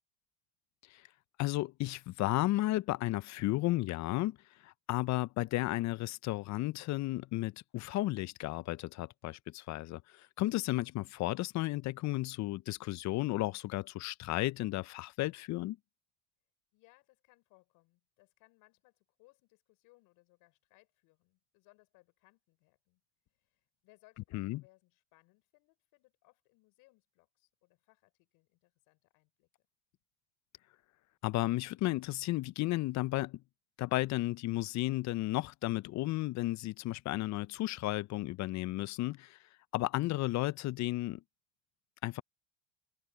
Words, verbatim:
Also, ich war mal bei einer Führung, ja, aber bei der eine Restaurantin mit U V-Licht gearbeitet hat beispielsweise. Kommt es denn manchmal vor, dass neue Entdeckungen zu Diskussionen oder auch sogar zu Streit in der Fachwelt führen? Ja, das kann vorkommen. Das kann manchmal zu großen Diskussionen oder sogar Streit führen, besonders bei bekannten Werken. Wer solche Mhm. Kontroversen spannend findet, findet oft in Museumsblogs oder Fachartikeln interessante Einblicke. Aber mich würde mal interessieren, wie gehen denn dann bei dabei denn die Museen denn noch damit um, wenn sie zum Beispiel eine neue Zuschreibung übernehmen müssen, aber andere Leute denen einfach